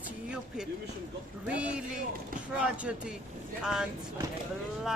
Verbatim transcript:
Stupid, really tragedy and